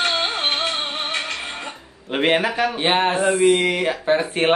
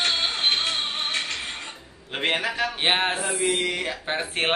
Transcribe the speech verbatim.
Lebih enak kan? Ya, lebih versi